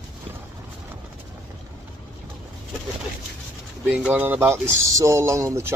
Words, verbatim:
Been going on about this so long on the channel.